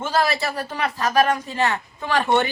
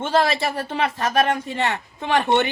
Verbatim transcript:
বুঝা যাইতাছে তোমার সাধারণ ছিনা তোমার হরি